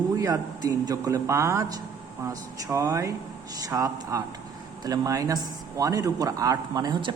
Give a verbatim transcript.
দুই আর তিন যোগ করলে পাঁচ, পাঁচ ছয় সাত আট, তাহলে মাইনাস ওয়ানের উপর আট মানে হচ্ছে